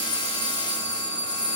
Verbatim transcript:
(no speech)